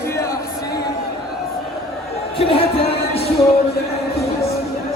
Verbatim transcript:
يا حسين كلها تعيش